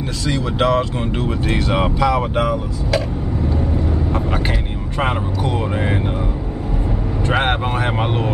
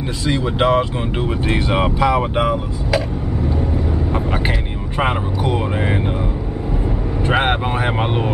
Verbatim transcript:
To see what Dodge gonna do with these uh, power dollars. I, I can't even, I'm trying to record and uh, drive. I don't have my little